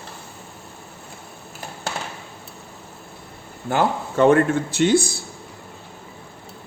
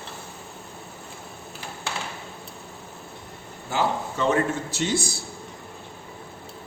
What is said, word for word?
Now cover it with cheese.